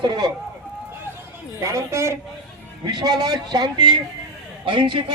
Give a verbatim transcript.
सर्व त्यानंतर विश्वाला शांती अहिंसेचा